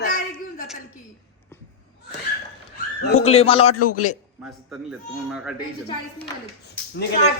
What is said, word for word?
direct घेऊन जाताल की हुकले मला वाटलं हुकले माझं तनले तुम्हाला काय टेन्शन चाळीस निघाले निघाले